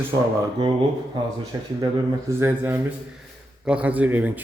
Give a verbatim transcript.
Aksesuarları qoyulub hazır şəkildə hörmətli izləyicilərimiz. Qalxacağıq evin